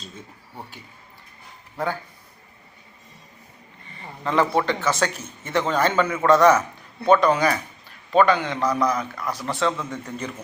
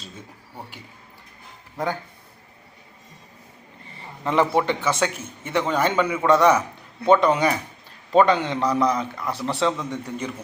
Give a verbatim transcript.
இது ஓகே. வேறு நல்லா போட்டு கசக்கி இதை கொஞ்சம் அயன் பண்ணிடக்கூடாதா? போட்டவங்க போட்டாங்க நான் நான் நசம் தெரிஞ்சிருக்கும்.